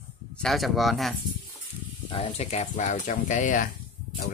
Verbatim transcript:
sáu trăm vôn ha. Rồi em sẽ kẹp vào trong cái